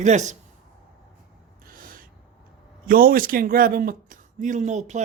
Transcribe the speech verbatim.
Like this. You always can grab them with needle nose pliers.